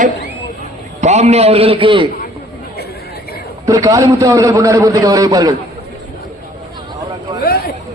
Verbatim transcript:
பாம்னே அவர்களுக்கு திரு காளிமுத்து அவர்கள் முன்னாடி கொடுத்து கௌரவிப்பார்கள்.